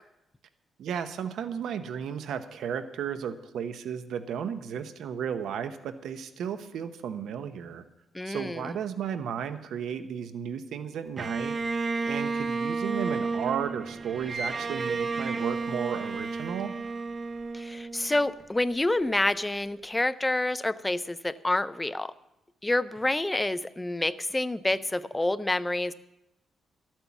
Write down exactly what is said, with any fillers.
Yeah, sometimes my dreams have characters or places that don't exist in real life, but they still feel familiar. So, why Mm. does my mind create these new things at night? And could using them in art or stories actually make my work more original? So, when you imagine characters or places that aren't real, your brain is mixing bits of old memories